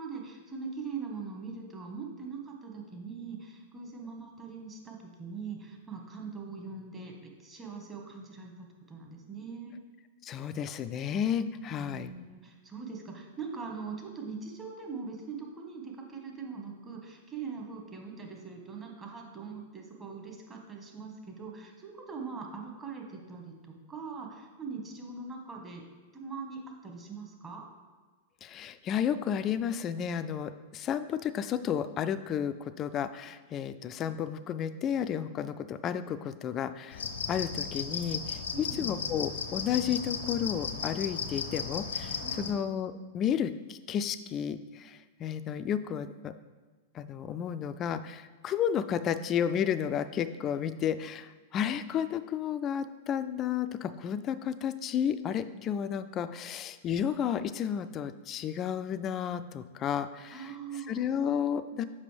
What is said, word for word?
までそんな綺麗なものを見るとは思ってなかっただけに、偶然目の当たりにした時に、まあ、感動を呼んで、め幸せを感じられたってことなんですね。そうですね。はい。ええ、そうですか。なんかあの、ちょっと日常でも別にどこに出かけるでもなく、綺麗な風景を見たりすると、なんか、はっと思ってすごい嬉しかったりしますけど、そういうことは、まあ、歩かれてたりとか、まあ、日常の中でたまにあったりしますか？いや、よくありますね。あの、散歩というか、外を歩くことが、えっと、散歩も含めて、あるいは他のこと、歩くことがある時に、いつもこう、同じところを歩いていても、その、見える景色、ええの、よくああの、思うのが、雲の形を見るのが結構見て、あれ、こんな雲があったんだとか、こんな形、あれ、今日はなんか色がいつもと違うなとか、あそれあ。をな